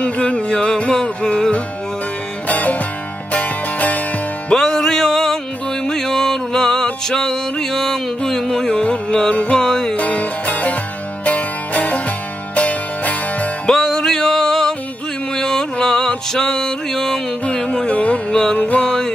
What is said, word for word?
Dünya malı bağırıyorum duymuyorlar, çağırıyorum duymuyorlar vay. Bağırıyorum duymuyorlar, çağırıyorum duymuyorlar vay.